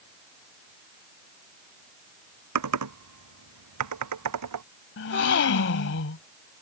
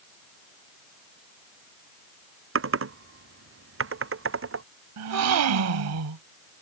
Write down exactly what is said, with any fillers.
(no speech)